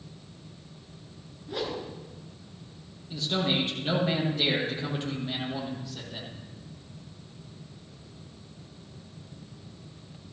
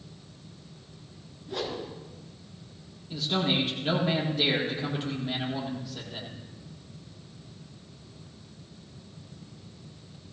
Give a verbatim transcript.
In the Stone Age, no man dared to come between man and woman, said Denon.